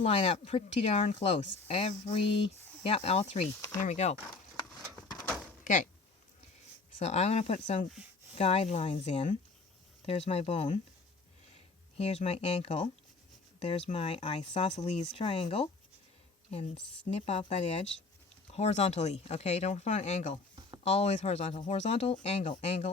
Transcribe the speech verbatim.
line up pretty darn close. Every, yeah, all three. There we go. Okay. So I'm going to put some guidelines in. There's my bone. Here's my ankle. There's my isosceles triangle. And snip off that edge horizontally. Okay, don't put on an angle. Always horizontal. Horizontal, angle, angle,